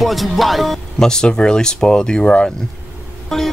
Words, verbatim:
was right. Must have really spoiled you rotten.